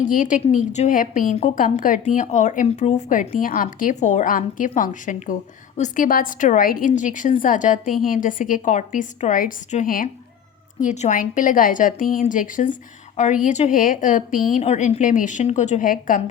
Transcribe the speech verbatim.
ये टेक्निक जो है पेन को कम करती हैं और इम्प्रूव करती हैं आपके फोर आर्म के फंक्शन को। उसके बाद स्टेरॉइड इंजेक्शंस आ जाते हैं, जैसे कि कॉर्टिकोस्टेरॉइड्स जो हैं ये जॉइंट पे लगाए जाते हैं इंजेक्शंस, और ये जो है पेन और इन्फ्लेमेशन को जो है कम